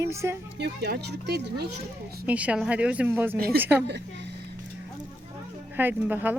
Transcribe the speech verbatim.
Kimse? Yok ya, çürük değildir. Niye çürük olsun? İnşallah. Hadi özümü bozmayacağım. Haydi bakalım.